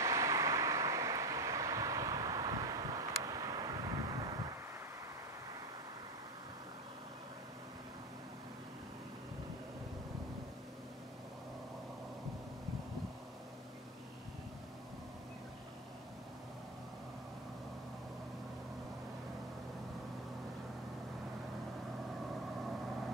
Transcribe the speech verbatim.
(no speech)